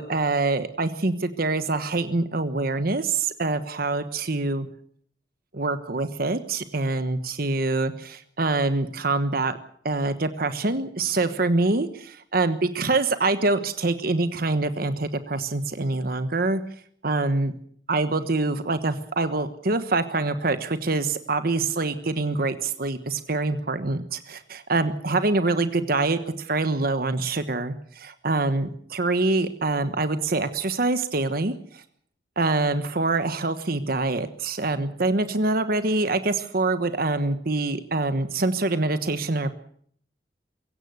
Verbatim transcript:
uh, I think that there is a heightened awareness of how to work with it and to um, combat uh, depression. So for me, um, because I don't take any kind of antidepressants any longer, um, I will do like a I will do a five-prong approach, which is obviously getting great sleep is very important. Um, having a really good diet that's very low on sugar. Um, three, um, I would say exercise daily. Um, for a healthy diet. Um, did I mention that already? I guess four would um, be um, some sort of meditation or